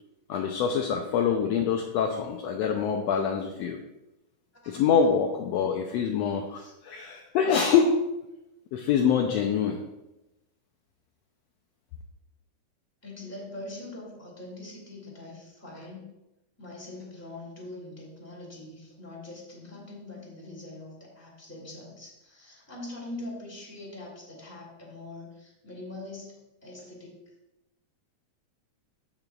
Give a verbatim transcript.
and the sources I follow within those platforms, I get a more balanced view. It's more work, but it feels more it feels more genuine. It's that pursuit of authenticity that I find myself drawn to in technology, not just in content but in the design of the apps themselves. I'm starting to appreciate apps that have a more minimalist aesthetic